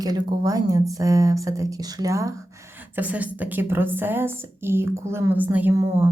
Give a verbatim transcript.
Лікування – це все-таки шлях, це все ж таки процес, і коли ми взнаємо